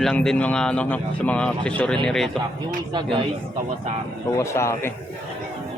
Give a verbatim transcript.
lang din mga ano no sa mga accessory ni rito. Yung isa guys, Kawasaki. Kawasaki.